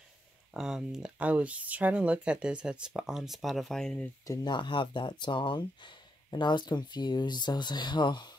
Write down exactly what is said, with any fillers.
Um, I was trying to look at this at, on Spotify and it did not have that song. And I was confused. I was like, oh,